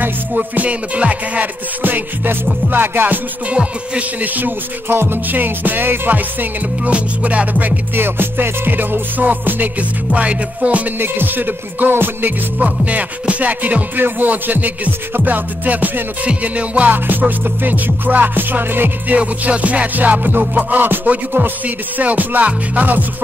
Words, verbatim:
High school, if you name it black, I had it to sling. That's when fly guys used to walk with fish in his shoes. Harlem changed, now everybody singing the blues without a record deal. Feds get a whole song from niggas. Wired informing niggas should've been gone with niggas. Fuck now, but Tacky done been warned ya niggas about the death penalty in N Y. First offense you cry, trying to make a deal with Judge Match Up and over uh, or you gon' see the cell block. I hustle